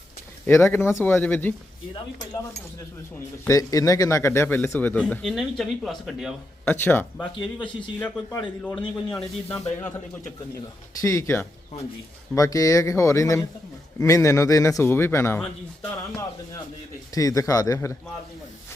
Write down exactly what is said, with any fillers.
ਇਹਦਾ ਕਿੰਨਾ ਸੂਆ ਅੱਜ ਵੀਰ ਜੀ? ਇਹਦਾ ਵੀ ਪਹਿਲਾ ਵਾਰ ਦੂਸਰੇ ਸੂਏ ਸੋਣੀ ਬੱਚੀ। ਤੇ ਇਹਨੇ ਕਿੰਨਾ ਕੱਢਿਆ ਪਹਿਲੇ ਸੂਏ ਦੁੱਧ? ਇਹਨੇ ਵੀ ਚੌਵੀ ਪਲੱਸ ਕੱਢਿਆ ਵਾ। ਅੱਛਾ, ਬਾਕੀ ਇਹ ਵੀ ਵੱਛੀ ਸੀਲ ਆ, ਕੋਈ ਭਾੜੇ ਦੀ ਲੋੜ ਨਹੀਂ, ਕੋਈ ਨਿਆਣੇ ਦੀ ਇਦਾਂ ਬੈਠਣਾ ਥੱਲੇ ਕੋਈ ਚੱਕਰ ਨਹੀਂ ਹੈਗਾ। ਠੀਕ ਆ। ਹਾਂਜੀ, ਬਾਕੀ ਇਹ ਹੈ ਕਿ ਹੋਰ ਇਹਨੇ ਮਹੀਨੇ ਨੂੰ ਤੇ ਇਹਨੇ ਸੂ ਵੀ ਪੈਣਾ ਵਾ। ਹਾਂਜੀ, ਧਾਰਾਂ ਮਾਰ ਦਿੰਦੇ ਆਂਦੇ ਤੇ। ਠੀਕ, ਦਿਖਾ ਦਿਓ ਫਿਰ। ਮਾਰ ਦੀ ਮਾਰੀ